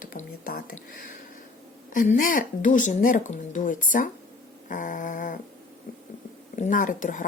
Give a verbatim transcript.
пам'ятати. Не, дуже не рекомендується на ретроградні